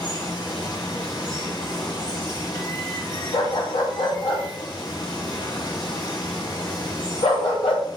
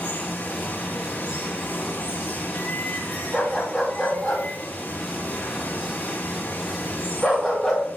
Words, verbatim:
(no speech)